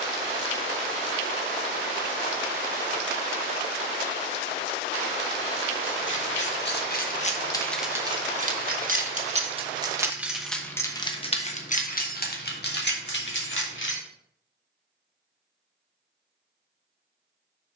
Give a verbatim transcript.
(no speech)